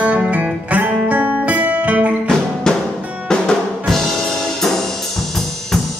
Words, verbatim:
(no speech)